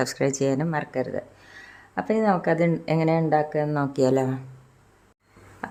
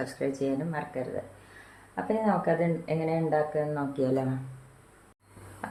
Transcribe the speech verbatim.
Subscribe ചെയ്യാനും മറക്കരുത്. അപ്പോൾ ഇനി നമുക്കത് എങ്ങനെയാണ് ഉണ്ടാക്കുകയെന്ന് നോക്കിയാലോ.